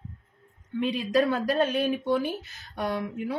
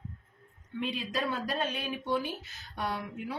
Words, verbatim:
మీరిద్దరి మధ్యలో లేనిపోని యునో